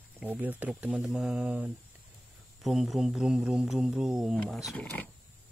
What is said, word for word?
Mobil truk teman-teman. Brum brum brum brum brum brum masuk.